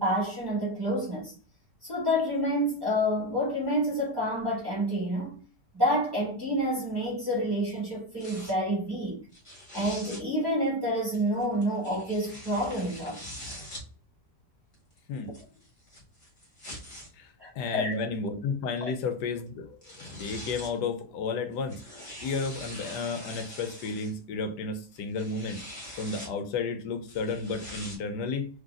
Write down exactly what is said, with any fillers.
passion and the closeness. So that remains, uh, what remains is a calm but empty, you know. That emptiness makes the relationship feel very weak, and even if there is no no obvious problem at all. Hmm. And when emotions finally surfaced, they came out of all at once. Year of un- uh, unexpressed feelings erupt in a single moment. From the outside, it looks sudden, but internally,